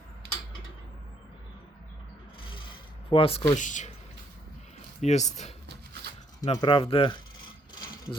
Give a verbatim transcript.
Płaskość jest naprawdę